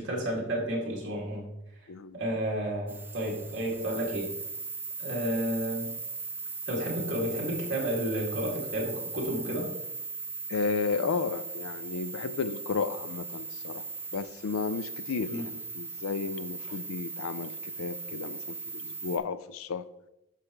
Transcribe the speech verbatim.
ثلاث ساعات ثلاث ايام في الاسبوع. آه. نعم. آه طيب طيب اقول لك ايه. آه انت بتحب الك- بتحب الكتابه، ال- قراءة الكتاب والكتب وكده؟ آه, اه يعني بحب القراءة عامة الصراحة، بس ما مش كتير، يعني مم. مش زي ما المفروض بيتعمل كتاب كده مثلا في الأسبوع أو في الشهر.